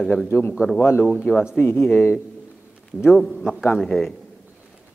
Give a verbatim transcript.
अगर जो मुकर्रबा लोगों की वास्ते यही है जो मक्का में है।